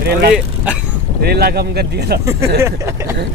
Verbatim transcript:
रेला रेला कम कर दिया था।